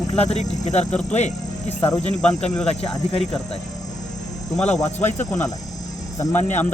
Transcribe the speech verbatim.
कुठला तरी ठेकेदार करतोय की सार्वजनिक बांधकाम विभागाचे अधिकारी करताय? तुम्हाला वाचवायचं कोणाला? सन्मान्य आमदार